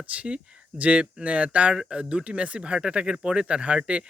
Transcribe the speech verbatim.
পাচ্ছি যে তার দুটি ম্যাসিভ হার্ট অ্যাটাকের পরে তার হার্টে